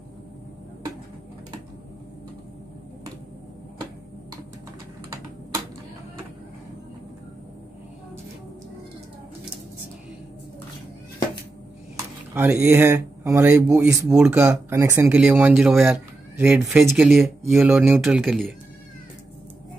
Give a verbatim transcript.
और ये है हमारा इस बोर्ड का कनेक्शन के लिए one zero wire, red phase के लिए, येलो न्यूट्रल के लिए।